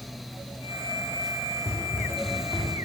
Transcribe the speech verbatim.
(no speech)